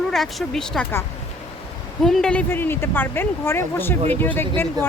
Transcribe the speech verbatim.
একশো বিশ টাকা। হোম ডেলিভারি নিতে পারবেন, ঘরে বসে ভিডিও দেখবেন।